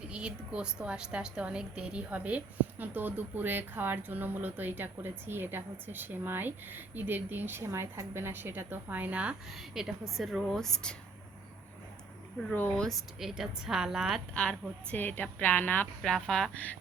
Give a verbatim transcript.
ঈদ গোস্ত আসতে আসতে অনেক দেরি হবে, তো দুপুরে খাওয়ার জন্য মূলত এটা করেছি। এটা হচ্ছে সেমাই, ঈদের দিন সেমাই থাকবে না সেটা তো হয় না। এটা হচ্ছে রোস্ট রোস্ট এটা সালাদ, আর হচ্ছে এটা প্রাণা প্রাফা